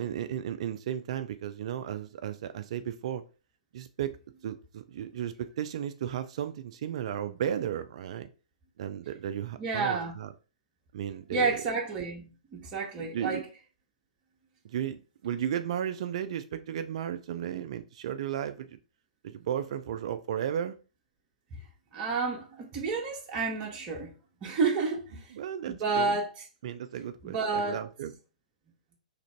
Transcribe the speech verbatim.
in in, in in the same time, because you know, as as I said before, you expect to, to your your expectation is to have something similar or better, right? Than that, that you ha- always Yeah. have. I mean, Yeah, the exactly. Exactly. you, you, Like, you will you get married someday? Do you expect to get married someday? I mean, to share your life with your, with your boyfriend for or forever? um, to be honest, I'm not sure. Well, that's cool. But I mean, that's a good question, a good but answer.